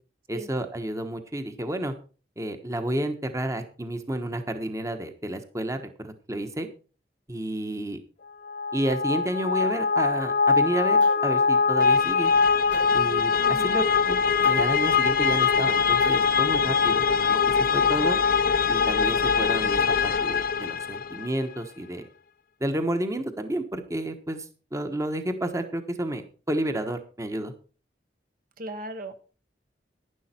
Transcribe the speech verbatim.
Sí. Eso ayudó mucho y dije: "Bueno, eh, la voy a enterrar aquí mismo en una jardinera de de la escuela", recuerdo que lo hice, y y al siguiente año voy a ver a a venir a ver, a ver si todavía sigue. Y así lo hice, y al año siguiente ya no estaba, entonces fue muy rápido, como que se fue todo, y también se fueron esa parte de de los sentimientos y de del remordimiento también, porque, pues, lo lo dejé pasar, creo que eso me fue liberador, me ayudó. Claro.